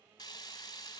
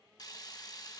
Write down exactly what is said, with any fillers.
(no speech)